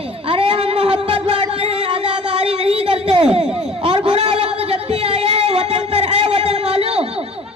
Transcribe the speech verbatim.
अरे हम मोहब्बत बांटते हैं, अदाकारी नहीं करते। और बुरा वक्त जब भी आया है वतन पर, आए वतन वालों